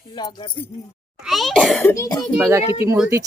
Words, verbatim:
बघा किती मूर्ती